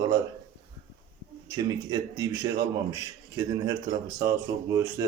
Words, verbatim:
Kemik, et diye bir şey kalmamış. Kedinin her tarafı sağa sol göğüsler